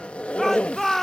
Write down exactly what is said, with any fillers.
(no speech)